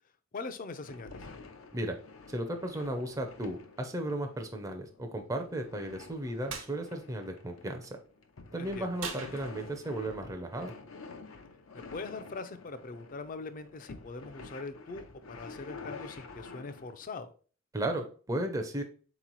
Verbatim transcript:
¿Cuáles son esas señales? Mira, si la otra persona usa tú, hace bromas personales o comparte detalles de su vida, suele ser señal de confianza. También vas a Entiendo. notar que el ambiente se vuelve más relajado. ¿Me puedes dar frases para preguntar amablemente si podemos usar el tú o para hacer el cambio sin que suene forzado? Claro, puedes decir,